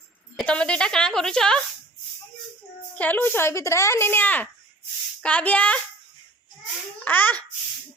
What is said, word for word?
तुम दुईटा क्या करुच खेलुच भितर निनिया काव्या आ